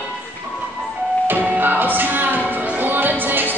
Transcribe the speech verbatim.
I'll smile for what it takes